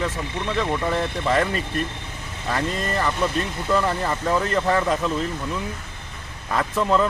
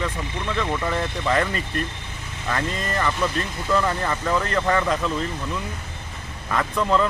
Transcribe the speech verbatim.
संपूर्ण जे घोटाळे आहेत ते बाहेर निघतील आणि आपलं बिंग फुटन आणि आपल्यावरही एफ आय आर दाखल होईल. म्हणून आजचं मरण